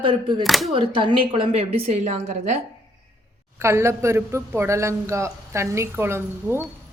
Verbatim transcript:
பருப்பு வச்சு ஒரு தண்ணி குழம்பு எப்படி செய்யலாங்கிறத. கடலப்பருப்பு புடலங்காய் தண்ணி குழம்பும்